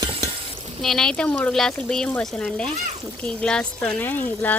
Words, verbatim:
నేనైతే మూడు గ్లాసులు బియ్యం పోసానండి ఈ గ్లాస్తోనే ఈ గ్లాస్